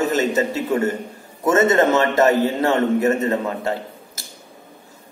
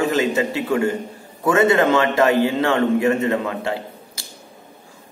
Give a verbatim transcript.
தட்டி கொடு, குறைந்திட மாட்டாய், என்னாலும் இறந்திட மாட்டாய்.